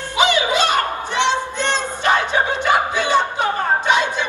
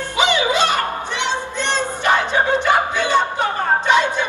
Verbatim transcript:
চাইছে বিচার দিলাম তোমার, চাইছে